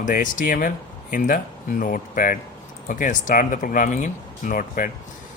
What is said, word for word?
the H T M L in the notepad. Okay, start the programming in notepad.